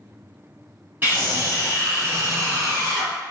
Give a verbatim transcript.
(no speech)